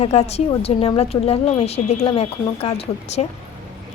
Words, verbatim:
কাছাকাছি, ওর জন্য আমরা চলে আসলাম। এসে দেখলাম এখনও কাজ হচ্ছে।